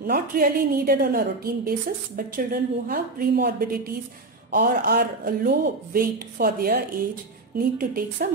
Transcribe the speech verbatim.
not really needed on a routine basis, but children who have premorbidities or are low weight for their age need to take some